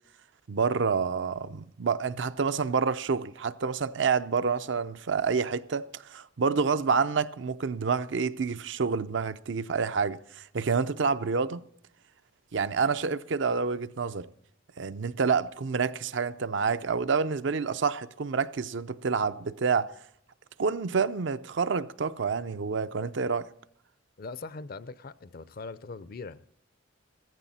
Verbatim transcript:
بره. ب... انت حتى مثلا بره الشغل، حتى مثلا قاعد بره مثلا في اي حته، برضه غصب عنك ممكن دماغك ايه تيجي في الشغل، دماغك تيجي في اي حاجه. لكن لو انت بتلعب رياضه، يعني انا شايف كده، ده وجهة نظري، ان انت لا بتكون مركز في حاجه انت معاك، او ده بالنسبه لي الاصح، تكون مركز وانت بتلعب بتاع، تكون فاهم تخرج طاقه يعني جواك. ولا انت ايه رايك؟ لا صح، انت عندك حق، انت بتخرج طاقة كبيرة.